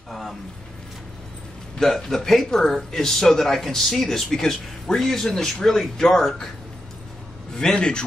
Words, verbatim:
um, the the paper is so that I can see this, because we're using this really dark vintage